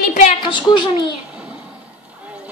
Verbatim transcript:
Aspetta, scusami.